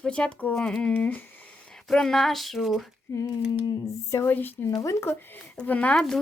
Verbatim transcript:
спочатку м, про нашу м, сьогоднішню новинку. Вона дуже